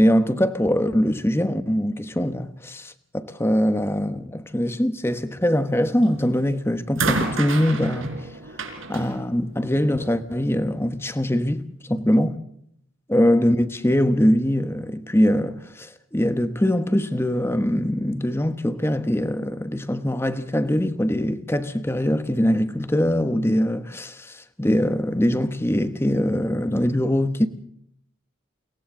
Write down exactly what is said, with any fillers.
Et en tout cas, pour euh, le sujet en, en question, la, notre, euh, la, la transition, c'est c'est très intéressant, étant donné que je pense que tout le monde a, a- a déjà eu dans sa vie euh, envie de changer de vie, tout simplement, euh, de métier ou de vie. euh, et puis, euh, il y a de plus en plus de, euh, de gens qui opèrent des, euh, des changements radicaux de vie, quoi, des cadres supérieurs qui deviennent agriculteurs ou des, euh, des, euh, des gens qui étaient euh, dans les bureaux qui